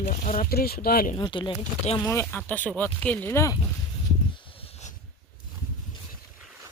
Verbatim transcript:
रात्री सुद्धा आले नव्हते लाईट, त्यामुळे आता सुरुवात केलेली आहे.